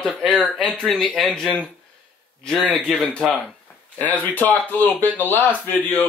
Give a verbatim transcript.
of air entering the engine during a given time. And as we talked a little bit in the last video,